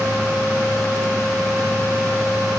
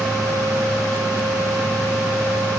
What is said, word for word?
(no speech)